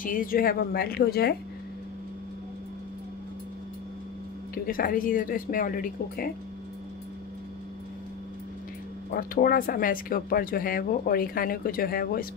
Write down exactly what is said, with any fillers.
चीज़ जो है वो मेल्ट हो जाए, क्योंकि सारी चीज़ें तो इसमें ऑलरेडी कुक है। और थोड़ा सा मैं इसके ऊपर जो है वो ओरिगानो को जो है वो